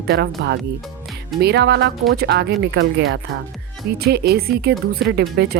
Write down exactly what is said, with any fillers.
तरफ भागी। मेरा वाला कोच आगे निकल गया था। पीछे एसी के दूसरे डिब्बे